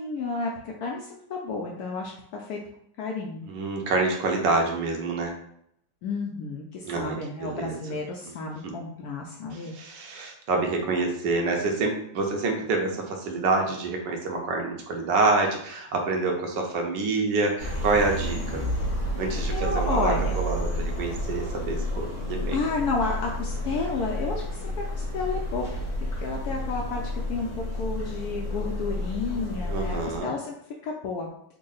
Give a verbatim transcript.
Sim, é, porque a carne sempre tá boa, então eu acho que tá feito com carinho. Hum, carne de qualidade mesmo, né. Uhum, que Ai, sabe, que né, o beleza. brasileiro sabe comprar, sabe. Sabe reconhecer, né. Você sempre você sempre teve essa facilidade de reconhecer uma carne de qualidade, aprendeu com a sua família, qual é a dica? Antes de fazer uma vaca Olha, atolada pra reconhecer e saber escolher bem. ah, não, a a costela, eu acho que sempre a costela é boa, porque ela tem aquela parte que tem um pouco de gordurinha, né, a costela Aham. sempre fica boa.